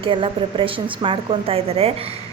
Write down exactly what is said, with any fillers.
ಎಲ್ಲ ಪ್ರಿಪ್ರೇಷನ್ಸ್ ಮಾಡ್ಕೊತಾ ಇದ್ದಾರೆ.